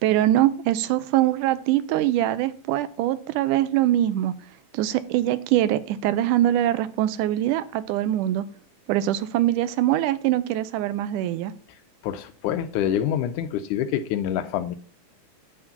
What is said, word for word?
Pero no, eso fue un ratito y ya después otra vez lo mismo. Entonces ella quiere estar dejándole la responsabilidad a todo el mundo. Por eso su familia se molesta y no quiere saber más de ella. Por supuesto, ya llega un momento inclusive que, que en la familia